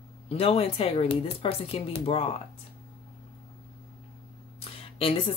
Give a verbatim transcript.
No integrity. This person can be brought. And this is